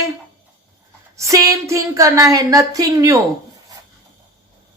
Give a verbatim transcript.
Same thing करना है, nothing new.